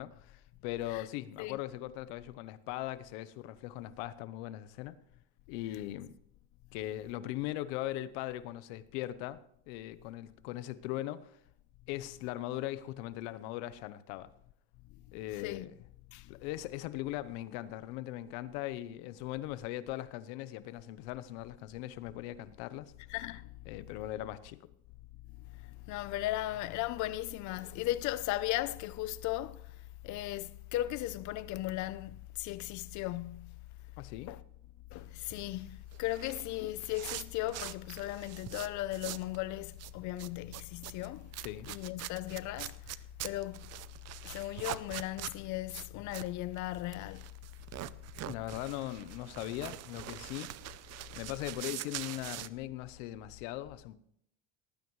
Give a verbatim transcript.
¿no? Pero sí, me acuerdo que Sí. se corta el cabello con la espada, que se ve su reflejo en la espada, está muy buena esa escena. Y que lo primero que va a ver el padre cuando se despierta eh, con el, con ese trueno es la armadura y justamente la armadura ya no estaba. Sí. Eh, esa, esa película me encanta, realmente me encanta y en su momento me sabía todas las canciones y apenas empezaron a sonar las canciones yo me ponía a cantarlas, eh, pero bueno, era más chico. No, pero eran, eran buenísimas. Y de hecho, ¿sabías que justo eh, creo que se supone que Mulan sí existió? ¿Ah, sí? Sí, creo que sí, sí existió, porque pues obviamente todo lo de los mongoles obviamente existió Sí. y estas guerras, pero según yo Mulan sí es una leyenda real. La verdad no, no sabía, lo que sí. Me pasa que por ahí hicieron una remake no hace demasiado, hace un